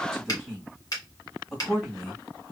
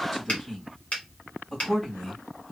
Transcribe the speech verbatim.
to the king. Accordingly,